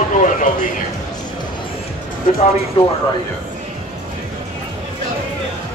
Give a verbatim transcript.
Door is over here. Look how he's doing right here.